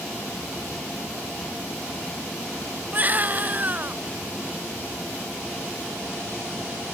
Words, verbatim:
(no speech)